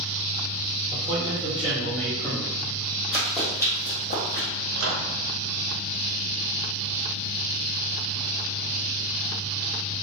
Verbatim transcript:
Appointment of General made permanent.